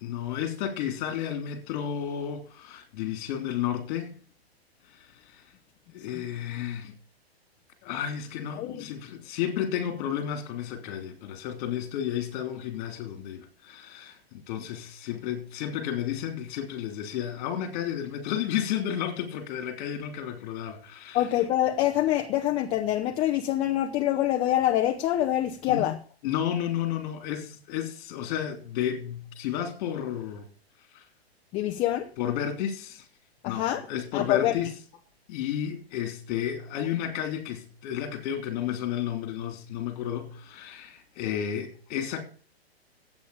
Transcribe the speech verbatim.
No, esta que sale al metro División del Norte. eh, Ay, es que no, Ay, siempre, siempre tengo problemas con esa calle, para serte honesto, y ahí estaba un gimnasio donde iba. Entonces, siempre, siempre que me dicen, siempre les decía, a una calle del metro División del Norte, porque de la calle nunca me acordaba. ok, pero déjame, déjame entender. Metro División del Norte y luego le doy a la derecha o le doy a la izquierda. No, no, no, no, no, es, es, o sea, de, si vas por, División. por Vertis, no, Ajá. es por Ah, por ver. Vertis, y este, hay una calle que es es la que te digo que no me suena el nombre, no, no me acuerdo, eh, esa